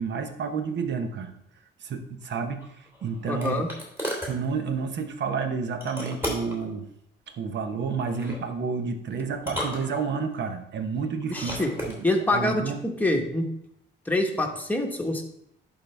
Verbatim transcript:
mais pagou dividendo, cara. Cê sabe? Então, Aham. eu não, eu não sei te falar exatamente o, o valor, mas ele pagou de três a quatro vezes ao ano, cara. É muito difícil. E ele pagava tipo o quê? Um três, quatrocentos? Ou